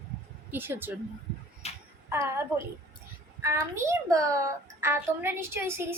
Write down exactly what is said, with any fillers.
কিসের জন্য বলি, আমি তোমরা নিশ্চয়ই ওই সিরিজ